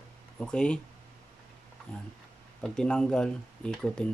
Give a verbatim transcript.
Okay? Yan. Pag tinanggal, ikutin